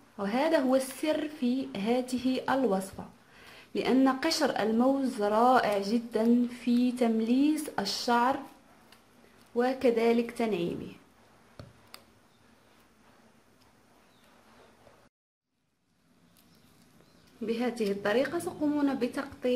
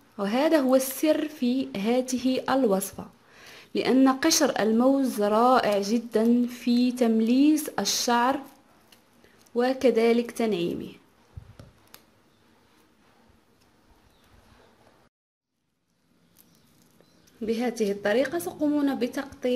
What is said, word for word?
وهذا هو السر في هذه الوصفة، لأن قشر الموز رائع جدا في تمليس الشعر وكذلك تنعيمه. بهذه الطريقة تقومون بتقطيع